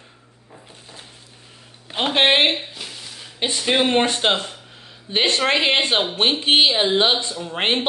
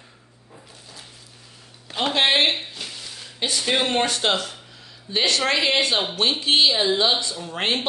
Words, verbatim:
Okay, it's still more stuff. This right here is a Winky Lux Rainbow.